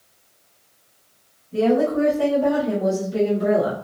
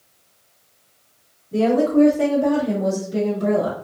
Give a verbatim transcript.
The only queer thing about him was his big umbrella.